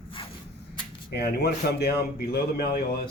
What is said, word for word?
And you want to come down below the malleolus